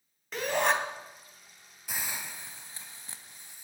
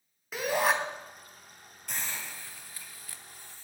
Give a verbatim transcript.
(no speech)